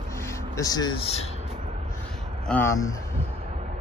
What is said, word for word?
This is um,